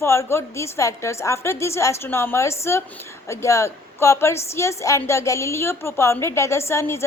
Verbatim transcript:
forgot these factors. After this, astronomers uh, Copernicus and the Galileo propounded that the sun is a